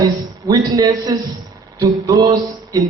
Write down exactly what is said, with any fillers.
witnesses to those in